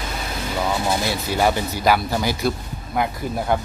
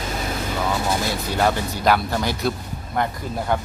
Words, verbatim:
ล้อมองไม่เห็นสีแล้วเป็นสีดำทำให้ทึบมากขึ้นนะครับ